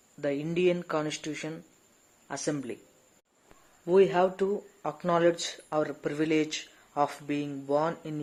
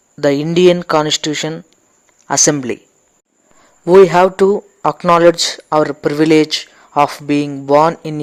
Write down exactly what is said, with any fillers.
the Indian Constitution Assembly. We have to acknowledge our privilege of being born in